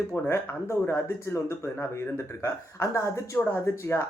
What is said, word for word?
போன அந்த ஒரு அதிர்ச்சியில் வந்து பார்த்தீங்கன்னா அவள் இருந்துட்டு இருக்கா. அந்த அதிர்ச்சியோட அதிர்ச்சியா